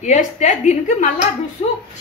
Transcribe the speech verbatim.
వేస్తే దీనికి మళ్ళా రుసు